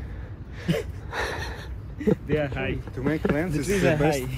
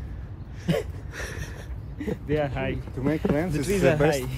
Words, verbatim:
They are high. To make lenses, the trees are high.